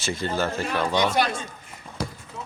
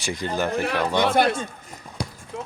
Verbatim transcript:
şekilde tekrardan.